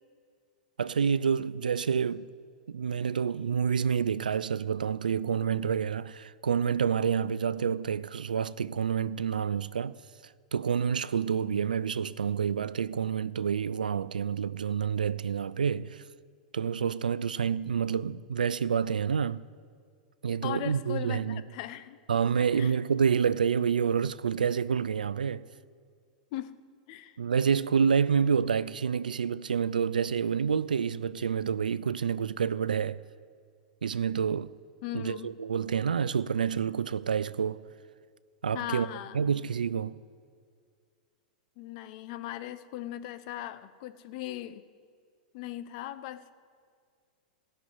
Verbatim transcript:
अच्छा, ये जो जैसे मैंने तो मूवीज में ही देखा है, सच बताऊं तो ये कॉन्वेंट वगैरह, कॉन्वेंट हमारे यहाँ पे जाते वक्त एक स्वास्तिक कॉन्वेंट नाम है उसका। तो कॉन्वेंट स्कूल तो वो भी है, मैं भी सोचता हूँ कई बार तो कॉन्वेंट तो भाई वहाँ होती है, मतलब जो नन रहती है जहाँ पे। तो मैं सोचता हूँ ये तो साइंस मतलब वैसी बातें हैं ना, ये तो हॉरर स्कूल बिल्कुल है बन नहीं। जाता है। हाँ, मैं मेरे को तो यही लगता है ये भाई हॉरर स्कूल कैसे खुल गए यहाँ पे। वैसे स्कूल लाइफ में भी होता है किसी न किसी बच्चे में, तो जैसे वो नहीं बोलते इस बच्चे में तो भाई कुछ न कुछ गड़बड़ है, इसमें तो जैसे हम्म। वो बोलते हैं ना सुपर नेचुरल कुछ होता है इसको। आपके हाँ वहाँ है हाँ। कुछ किसी को? नहीं, हमारे स्कूल में तो ऐसा कुछ भी नहीं था। बस